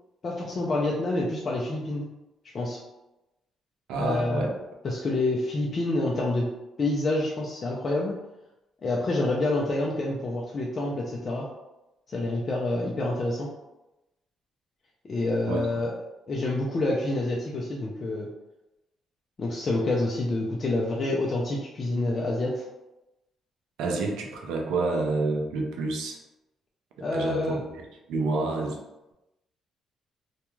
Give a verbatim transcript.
pas forcément par le Vietnam, mais plus par les Philippines, je pense. Ah Euh, ouais. Parce que les Philippines, en termes de paysage, je pense que c'est incroyable. Et après, j'aimerais bien aller en Thaïlande quand même pour voir tous les temples, et cetera. Ça a l'air hyper, euh, hyper intéressant. Et, Ouais. euh, et j'aime beaucoup la cuisine asiatique aussi, donc euh, donc c'est l'occasion aussi de goûter la vraie, authentique cuisine asiatique. Asie, tu préfères quoi euh, le plus? Le Japon, Euh, chinoise.